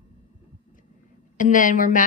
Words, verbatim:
And then we're